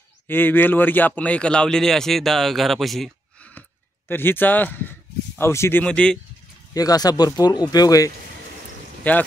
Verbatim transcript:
हे वेलवर्गी आपण एक लावलेले असे दा घरापाशी. तर हिचा औषधीमध्ये एक असा भरपूर उपयोग आहे. ह्या